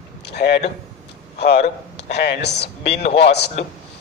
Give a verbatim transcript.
Had her hands been washed?